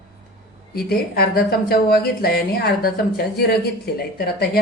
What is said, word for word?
इथे अर्धा चमचा ओवा घेतलाय आणि अर्धा चमचा जिरं घेतलेला आहे. तर आता